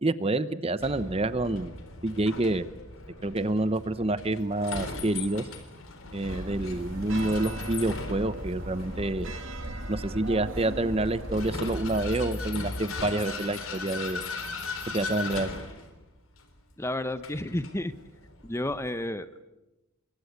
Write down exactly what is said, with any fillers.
Y después el G T A San Andreas con D J, que creo que es uno de los personajes más queridos eh, del mundo de los videojuegos, que realmente no sé si llegaste a terminar la historia solo una vez o terminaste varias veces la historia de G T A San Andreas. La verdad que yo eh,